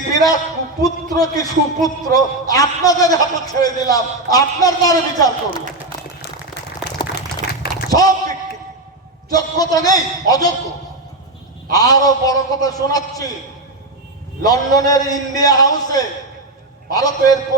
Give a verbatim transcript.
বিরাট কুপুত্র কি সুপুত্র আপনাদের হাতে ছেড়ে দিলাম, আপনার দ্বারা বিচার করুন। সব ব্যক্তি যোগ্যতা নেই, অযোগ্য। আরো বড় কথা শোনাচ্ছি, লন্ডনের ইন্ডিয়া হাউসে ভারতের